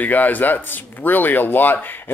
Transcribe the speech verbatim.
You guys, that's really a lot. And